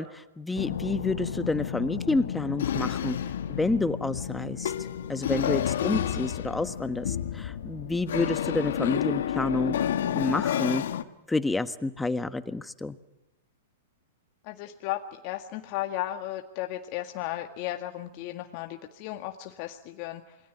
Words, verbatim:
Wie wie würdest du deine Familienplanung machen, wenn du ausreist? Also, wenn du jetzt umziehst oder auswanderst, wie würdest du deine Familienplanung machen für die ersten paar Jahre, denkst du? Also ich glaube, die ersten paar Jahre, da wird es erstmal eher darum gehen, nochmal die Beziehung auch zu festigen.